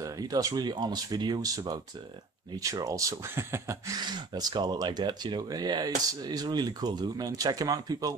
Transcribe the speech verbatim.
uh, he does really honest videos about uh, nature also. Let's call it like that, you know. Yeah, he's, he's a really cool dude, man. Check him out, people.